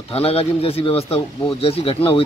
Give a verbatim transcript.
थाना गाजी में जैसी व्यवस्था वो जैसी घटना हुई